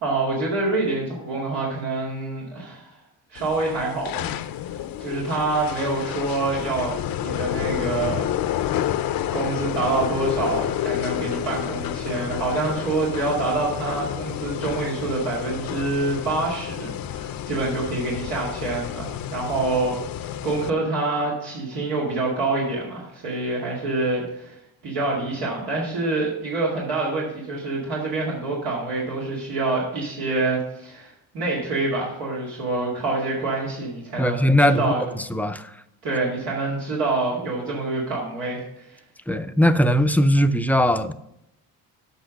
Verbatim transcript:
啊，我觉得瑞典找工的话，可能稍微还好吧，就是他没有说要你的那个工资达到多少才能给你办工签，好像说只要达到他工资中位数的百分之八十，基本就可以给你下签了。然后工科它起薪又比较高一点嘛，所以还是比较理想。但是一个很大的问题就是，它这边很多岗位都是需要一些内推吧，或者说靠一些关系，你才还有一些 能知 network 道，是吧？对你才能知道有这么个岗位。对，那可能是不是比较